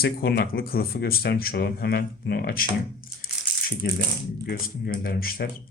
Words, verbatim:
size korunaklı kılıfı göstermiş olalım. Hemen bunu açayım. Bu şekilde gö göndermişler.